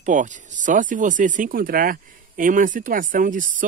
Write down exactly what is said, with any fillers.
Só se você se encontrar em uma situação de